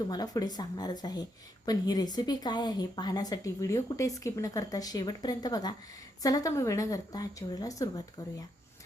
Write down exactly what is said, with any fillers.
तुम्हाला पुढे सांगणारच आहे। पण ही रेसिपी काय आहे पाहण्यासाठी व्हिडिओ कुठे स्किप न करता शेवटपर्यंत बघा। चला तर मग वेळ न करता आजच्या व्हिडिओला सुरुवात करूया।